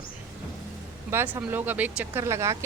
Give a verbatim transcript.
बस हम लोग अब एक चक्कर लगा के